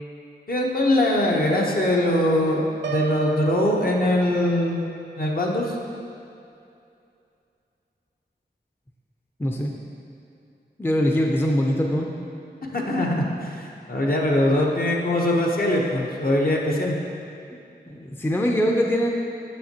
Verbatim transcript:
¿Qué cuál es la gracia de los de los draw en el, en el Baldur's? No sé. Yo lo elegí porque son bonitos, ¿no? Ah, ya, pero no tienen como son raciales, pues, o habilidades especiales. Si no me equivoco, tienen